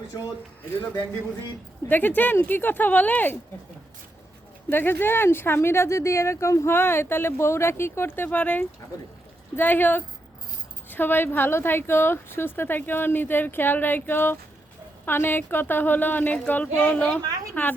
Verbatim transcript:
দেখেছেন কি কথা বলে? দেখেছেন স্বামীরা যদি এরকম হয় তাহলে বউরা কি করতে পারে। যাই হোক, সবাই ভালো থাকো, সুস্থ থাকো, নিজের খেয়াল রাখো। অনেক কথা হলো, অনেক গল্প হলো।